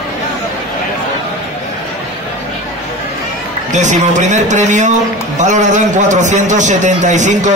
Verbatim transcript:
Décimo primer premio, valorado en cuatrocientos setenta y cinco